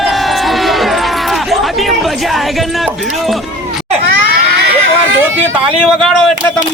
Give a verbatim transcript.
અભી મજા આયેગા ના ભીડો એકવાર જોરથી તાળી વગાડો એટલે તમને